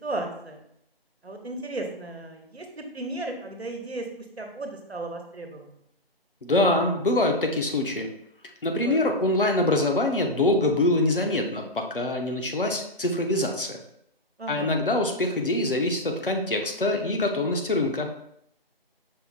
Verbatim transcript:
ситуация. А вот интересно, есть ли примеры, когда идея спустя годы стала востребованной? Да, бывают такие случаи. Например, Здорово. онлайн-образование долго было незаметно, пока не началась цифровизация. А Ага. иногда успех идеи зависит от контекста и готовности рынка.